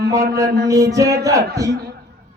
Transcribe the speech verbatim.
मन निज गति